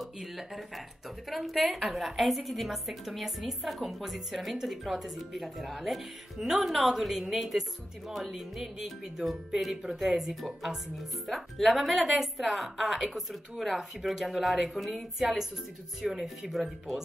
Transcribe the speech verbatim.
il referto. Sei pronte? Allora, esiti di mastectomia sinistra con posizionamento di protesi bilaterale, non noduli né tessuti molli né liquido periprotesico a sinistra. La mammella destra ha ecostruttura fibroghiandolare con iniziale sostituzione fibro adiposa.